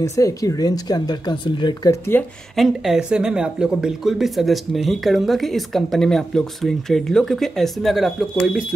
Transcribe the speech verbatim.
से एक ही रेंज के अंदर कंसोलिडेट करती है। एंड ऐसे में मैं आप लोग को बिल्कुल भी सजेस्ट नहीं करूंगा कि इस कंपनी में आप लोग स्विंग ट्रेड लो, क्योंकि ऐसे में अगर आप लोग कोई भी